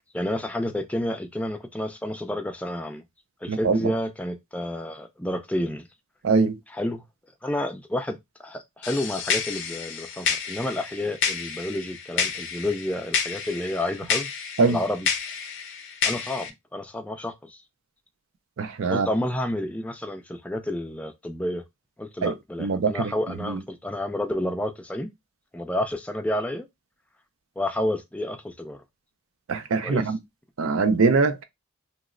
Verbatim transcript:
يعني مثلا حاجة زي الكيمياء الكيمياء أنا كنت ناقص فيها نص درجة في ثانوية عامة. اه صح. الفيزياء كانت آه، درجتين. ايوه. حلو. أنا واحد ح- حلو مع الحاجات اللي ب- اللي بفهمها، إنما الأحياء، البيولوجي، الكلام، الجيولوجيا، الحاجات اللي هي عايزة حفظ، حفظ. العربي، أنا صعب أنا صعب معرفش أحفظ. قلت احنا أمال هعمل إيه مثلا في الحاجات الطبية؟ قلت لا أي- بلاها. الموضوع أنا كان هحاول أنا جميل. أدخل، أنا عامل راضي بال أربعة وتسعين وما ضيعش السنة دي عليا، وهحاول إيه أدخل تجارة. إح- احنا عن- كويس. عندنا